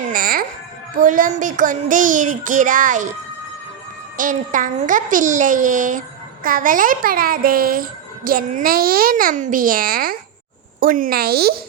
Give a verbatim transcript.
என்ன புலம்பிக் கொண்டு இருக்கிறாய்? என் தங்க பிள்ளையே, கவலைப்படாதே. என்னையே நம்பிய உன்னை